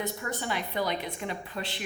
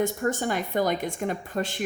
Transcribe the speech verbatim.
This person I feel like is going to push you